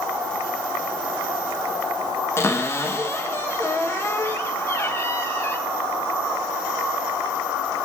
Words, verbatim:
(no speech)